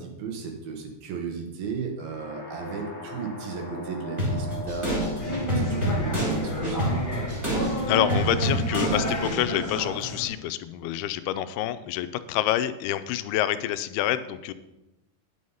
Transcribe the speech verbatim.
Un petit peu cette, cette curiosité euh, avec tous les petits à côté de la vie, ce que t'as. Alors, on va dire qu'à cette époque-là, j'avais pas ce genre de soucis parce que bon, bah, déjà, j'ai pas d'enfant, j'avais pas de travail et en plus, je voulais arrêter la cigarette. Donc, euh,